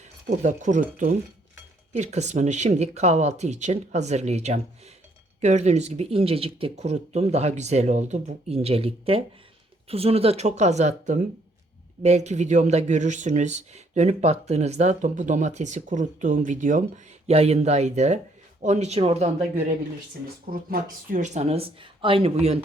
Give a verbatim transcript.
Burada kuruttum. Bir kısmını şimdi kahvaltı için hazırlayacağım. Gördüğünüz gibi incecik de kuruttum. Daha güzel oldu bu incelikte. Tuzunu da çok azalttım. Belki videomda görürsünüz. Dönüp baktığınızda bu domatesi kuruttuğum videom yayındaydı. Onun için oradan da görebilirsiniz. Kurutmak istiyorsanız aynı bu yöntem